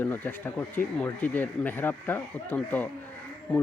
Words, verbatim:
জন্য চেষ্টা করছি। মসজিদের মেহরাবটা অত্যন্ত